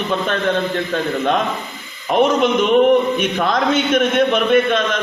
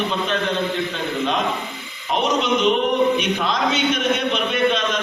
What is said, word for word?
ಬರ್ತಾ ಇದ್ದಾರೆ ಅಂತ ಹೇಳ್ತಾ ಇದ್ರಲ್ಲ, ಅವರು ಬಂದು ಈ ಕಾರ್ಮಿಕರಿಗೆ ಬರಬೇಕಾದ